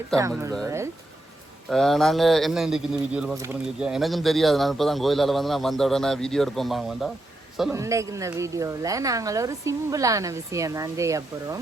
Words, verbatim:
Tamil world. நாங்கள் என்ன இன்றைக்கி இந்த வீடியோவில் பார்க்க போகிறோம் கேட்க எனக்கும் தெரியாது. நான் இப்போ தான் கோயிலால் வந்து நான் வந்த உடனே வீடியோ எடுப்போம் வாங்க வேண்டாம் சொல்லுங்கள். இன்றைக்கு இந்த வீடியோவில் நாங்கள் ஒரு சிம்பிளான விஷயம் தான் செய்ய போகிறோம்.